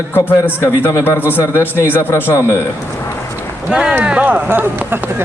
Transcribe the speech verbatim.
Koperska, witamy bardzo serdecznie i zapraszamy.